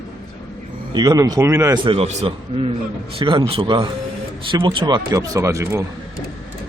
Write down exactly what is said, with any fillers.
이거는 고민할 새가 없어. 음. 시간초가 십오 초밖에 없어가지고